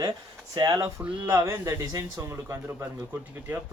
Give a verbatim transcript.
சேலை ஃபுல்லாகவே இந்த டிசைன்ஸ் உங்களுக்கு வந்துடும் பாருங்கள், குட்டி குட்டியாக